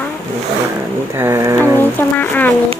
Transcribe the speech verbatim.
นี่ก็อ่านนิทานวันนี้จะมาอ่านนิ